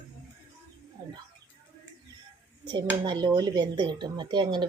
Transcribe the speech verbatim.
ചെമ്മീൻ നല്ലപോലെ വെന്ത് കിട്ടും. മറ്റേ അങ്ങനെ